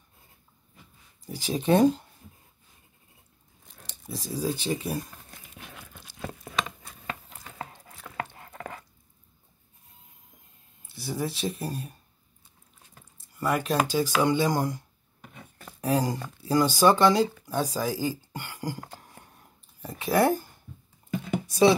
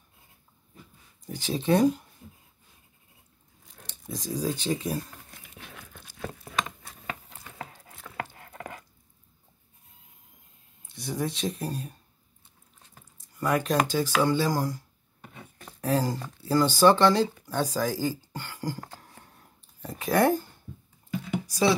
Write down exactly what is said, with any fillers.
the chicken. This is the chicken. This is the chicken here. And I can take some lemon and, you know, suck on it as I eat. Okay? So